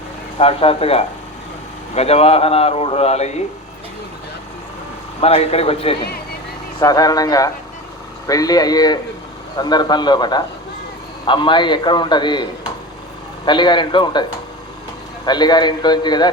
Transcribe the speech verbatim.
సాక్షాత్తుగా గజవాహనారూఢురాలయ్యి మన ఇక్కడికి వచ్చేసింది. సాధారణంగా పెళ్ళి అయ్యే సందర్భంలో పట అమ్మాయి ఎక్కడ ఉంటుంది? తల్లిగారింట్లో ఉంటుంది. తల్లిగారింట్లోంచి కదా